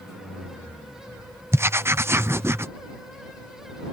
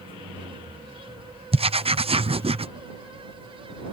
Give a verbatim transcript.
(no speech)